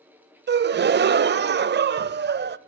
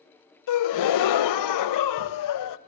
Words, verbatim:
(no speech)